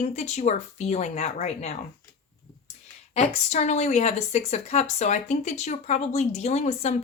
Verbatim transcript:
think that you are feeling that right now. Externally, we have the Six of Cups, so I think that you're probably dealing with some